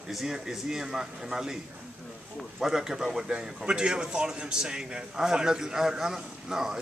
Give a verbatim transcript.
Is he is he in my in my league? Why do I care about what Daniel Cormier? But do you ever thought of him saying that? I have nothing. I have, I don't, no.